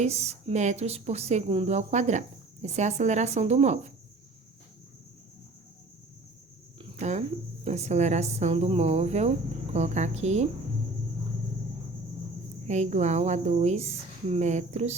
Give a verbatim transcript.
dois metros por segundo ao quadrado. Essa é a aceleração do móvel. Tá? Aceleração do móvel, vou colocar aqui, é igual a dois metros